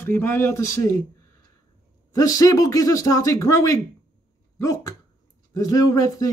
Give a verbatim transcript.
But you might be able to see the sea monkeys have started growing. Look, there's little red things.